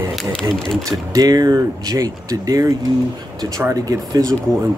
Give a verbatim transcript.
and, and, and to dare Jake, to dare you to try to get physical and